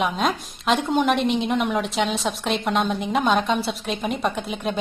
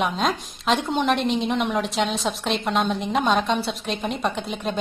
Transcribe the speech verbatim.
அதுக்கு முன்னாடி நீங்க இன்னும் நம்மளோட சேனலை சப்ஸ்கிரைப் பண்ணாம இருந்தீங்கன்னா மறக்காம சப்ஸ்கிரைப் பண்ணி பக்கத்துல இருக்கிற